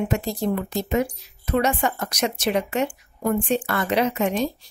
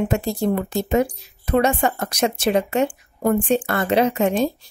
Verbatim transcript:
गणपति की मूर्ति पर थोड़ा सा अक्षत छिड़क कर उनसे आग्रह करें